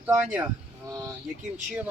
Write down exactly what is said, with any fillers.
Питання, яким чином